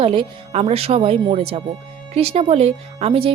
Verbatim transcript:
তাহলে আমরা সবাই মরে যাব। কৃষ্ণা বলে, আমি যে